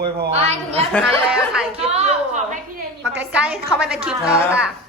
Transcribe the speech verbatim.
ไปถึงแล้วถ่ายแล้วถ่ายคลิปอยู่มาใกล้ๆเข้ามาในคลิปเลยค่ะ